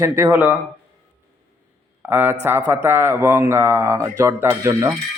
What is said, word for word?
মেডিসিনটি হলো চা পাতা এবং জর্দার জন্য।